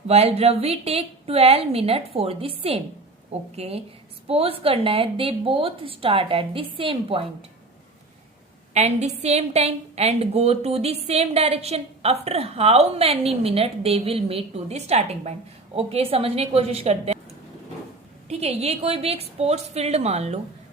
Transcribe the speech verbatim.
while Ravi take twelve minutes for the same. Okay, suppose करना है they both start at the same point and the same time and go to the same direction. After how many minutes they will meet to the starting point? Okay, समझने की कोशिश करते हैं. ठीक है, ये कोई भी एक स्पोर्ट्स फील्ड मान लो